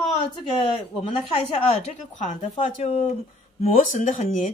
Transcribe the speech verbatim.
哦，这个我们来看一下啊，这个款的话就磨损的很严